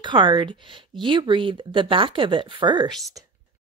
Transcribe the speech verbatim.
card, you read the back of it first.